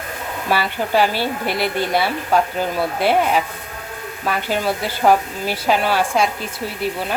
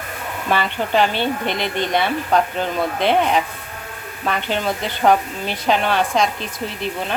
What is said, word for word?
মাংসটা আমি ঢেলে দিলাম পাত্রের মধ্যে। মাংসের মধ্যে সব মেশানো আছে, আর কিছুই দিব না।